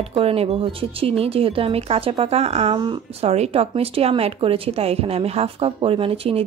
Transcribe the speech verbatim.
Add করে নেব হচ্ছে চিনি। যেহেতু আমি কাঁচা পাকা আম সরি টক মিষ্টি আম অ্যাড করেছি, তাই এখানে আমি হাফ কাপ পরিমাণে চিনি